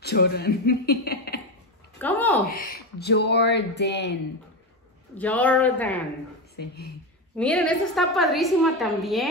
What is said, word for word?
Jordan. ¿Cómo? Jordan. Jordan. Sí. Miren, esta está padrísima también.